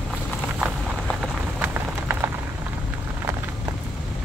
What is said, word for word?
(no speech)